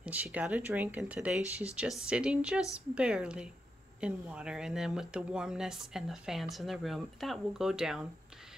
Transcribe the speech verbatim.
and she got a drink, and today she's just sitting just barely in water. And then with the warmness and the fans in the room, that will go down.